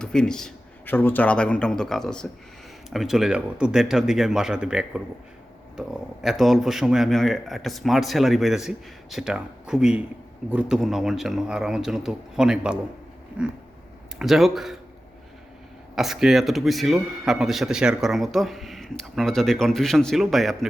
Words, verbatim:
তো ফিনিশ, সর্বোচ্চ আর আধা ঘন্টার মতো কাজ আছে, আমি চলে যাব। তো দেড়টার দিকে আমি বাসাতে ব্যাক করব। তো এত অল্প সময় আমি একটা স্মার্ট স্যালারি পাইতেছি, সেটা খুবই গুরুত্বপূর্ণ আমার জন্য, আর আমার জন্য তো অনেক ভালো। যাই হোক, আজকে এতটুকুই ছিল আপনাদের সাথে শেয়ার করার মতো। আপনারা যাদের কনফিউশন ছিল বা আপনি